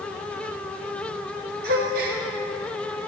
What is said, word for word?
(no speech)